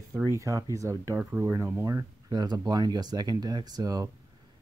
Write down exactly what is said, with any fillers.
three copies of Dark Ruler No More. That's a Blind Go Second deck, so